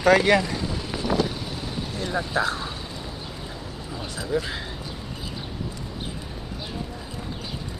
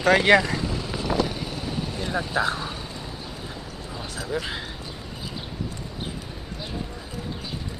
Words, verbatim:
Talla el atajo. Vamos a ver.